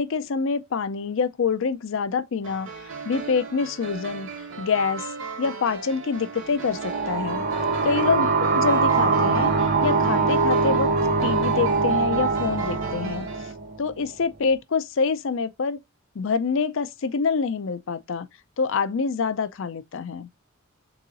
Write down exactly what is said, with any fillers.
के समय पानी या कोल्ड ड्रिंक ज़्यादा पीना भी पेट में सूजन, गैस या पाचन की दिक्कतें कर सकता है। कई लोग बहुत जल्दी खाते हैं या खाते-खाते वक्त टीवी देखते हैं या फ़ोन देखते हैं, तो इससे पेट को सही समय पर भरने का सिग्नल नहीं मिल पाता, तो आदमी ज़्यादा खा लेता है।